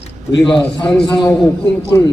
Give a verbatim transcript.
우리가 상상하고 꿈꿀